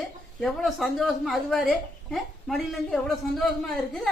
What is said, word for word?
எவ்வளோ சந்தோஷமா அது பாரு மடியிலேருந்து எவ்வளோ சந்தோஷமா இருக்குது.